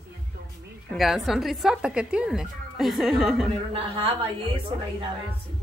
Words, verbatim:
Gran sonrisota que tiene. Se va a poner una java y eso va a ir a ver si